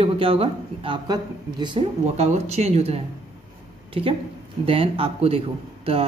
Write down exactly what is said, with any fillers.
देखो क्या होगा आपका, जिससे वो क्या होगा चेंज होता है, ठीक है। देन आपको देखो